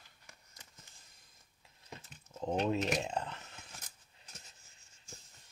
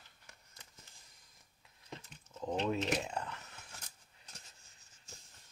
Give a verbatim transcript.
Oh yeah.